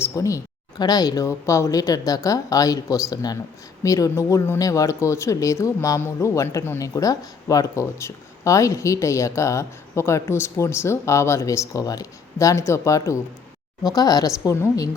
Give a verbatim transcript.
వేసుకొని కడాయిలో పావు లీటర్ దాకా ఆయిల్ పోస్తున్నాను. మీరు నువ్వుల నూనె వాడుకోవచ్చు, లేదు మామూలు వంట నూనె కూడా వాడుకోవచ్చు. ఆయిల్ హీట్ అయ్యాక ఒక టూ స్పూన్స్ ఆవాలు వేసుకోవాలి. దానితో పాటు ఒక అర స్పూను ఇంగు